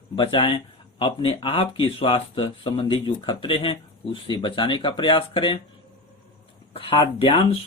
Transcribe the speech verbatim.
बचाएं। अपने आप की स्वास्थ्य संबंधी जो खतरे हैं उससे बचाने का प्रयास करें। खाद्यान्न